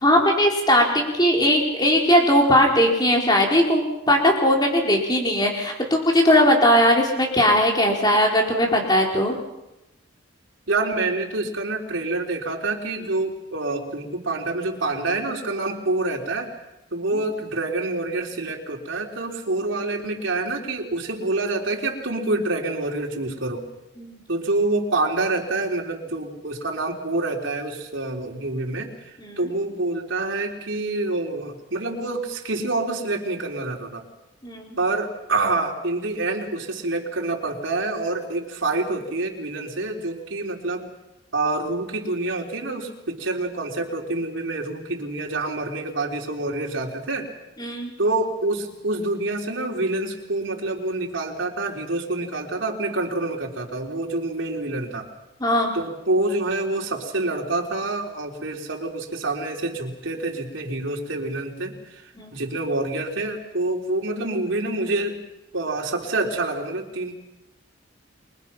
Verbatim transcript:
हाँ, मैंने स्टार्टिंग की एक एक या दो पार्ट देखी है शायद, एक पांडा फोर मैंने देखी नहीं है। तो तुम मुझे थोड़ा बताओ यार, इसमें क्या है कैसा है, अगर तुम्हें पता है तो। यार मैंने तो इसका ना ट्रेलर देखा था कि जो अ, कुंग फू पांडा में जो पांडा है ना उसका नाम पो रहता है। तो वो ड्रैगन वॉरियर सिलेक्ट होता है। तो फोर वाले में क्या है ना कि उसे बोला जाता है कि अब तुम कोई ड्रैगन वॉरियर चूज करो। तो जो वो पांडा रहता है, मतलब जो उसका नाम पो रहता है उस मूवी में, तो हम्म। वो बोलता है कि अ, मतलब वो किसी और को सिलेक्ट नहीं करना चाहता था। हम्म। पर इन द एंड उसे सिलेक्ट करना पड़ता है और एक फाइट होती है एक विलन से, जो कि मतलब आ, रूह की दुनिया होती है ना, उस पिक्चर में कॉन्सेप्ट होती है मूवी में, रूह की दुनिया जहां मरने के बाद ये सब वॉरियर जाते थे। हम्म। तो उस उस दुनिया से ना विलन्स को मतलब वो निकालता था, हीरोज को निकालता था, अपने कंट्रोल में करता था, वो जो मेन विलन था। तो हाँ। वो जो है वो सबसे लड़ता था और फिर सब लोग उसके सामने ऐसे झुकते थे, जितने हीरोज थे, विलन थे, हम्म। जितने वॉरियर थे। तो वो मतलब मूवी ने मुझे आ, सबसे अच्छा लगा, मतलब तीन